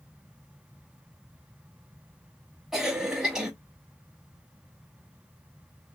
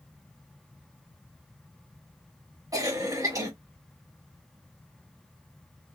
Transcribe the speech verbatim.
(no speech)